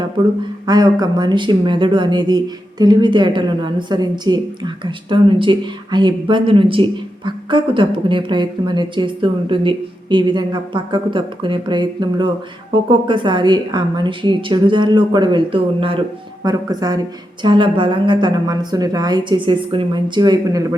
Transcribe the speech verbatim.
అప్పుడు ఆ యొక్క మనిషి మెదడు అనేది తెలివితేటలను అనుసరించి ఆ కష్టం నుంచి, ఆ ఇబ్బంది నుంచి పక్కకు తప్పుకునే ప్రయత్నం అనేది చేస్తూ ఉంటుంది. ఈ విధంగా పక్కకు తప్పుకునే ప్రయత్నంలో ఒక్కొక్కసారి ఆ మనిషి చెడుదారిలో కూడా వెళ్తూ ఉన్నారు. మరొక్కసారి చాలా బలంగా తన మనసుని రాయి చేసేసుకుని మంచి వైపు నిలబడి